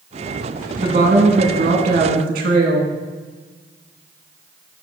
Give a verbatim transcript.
The bottom had dropped out of the trail.